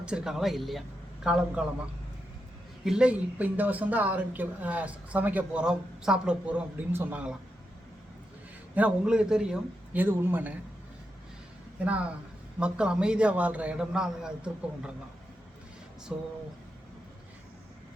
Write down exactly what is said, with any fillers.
வச்சுருக்காங்களா இல்லையா காலம் காலமாக, இல்லை இப்போ இந்த வருஷம் தான் ஆரம்பிக்க சமைக்க போகிறோம் சாப்பிட போகிறோம் அப்படின்னு சொன்னாங்களாம். ஏன்னா உங்களுக்கு தெரியும் எது உண்மைன்னு. ஏன்னா மக்கள் அமைதியாக வாழ்கிற இடம்னா அது அது திருப்பரங்குன்றம் தான். ஸோ